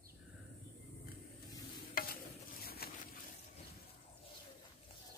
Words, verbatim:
(no speech)